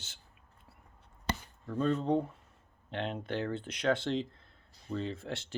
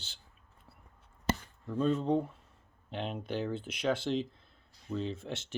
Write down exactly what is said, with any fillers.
removable, and there is the chassis with S